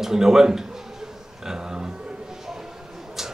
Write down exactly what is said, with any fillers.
We no end. Um,